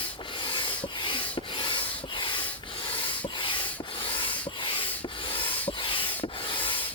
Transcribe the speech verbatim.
(no speech)